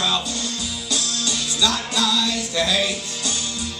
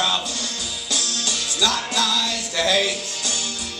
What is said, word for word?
It's not nice to hate.